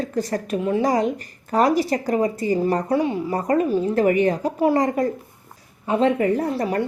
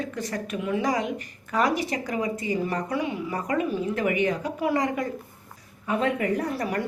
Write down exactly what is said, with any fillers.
இதற்கு சற்று முன்னால் காஞ்சி சக்கரவர்த்தியின் மகனும் மகளும் இந்த வழியாக போனார்கள். அவர்கள் அந்த மண்